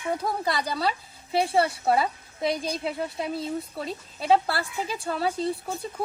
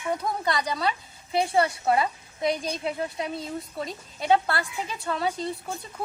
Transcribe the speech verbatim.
প্রথম কাজ আমার ফেস ওয়াশ করা। তো এই যে এই ফেস ওয়াশটা আমি ইউজ করি, এটা পাঁচ থেকে ছ মাস ইউজ করছি।